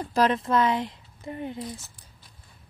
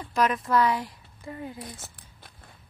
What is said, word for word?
butterfly. There it is.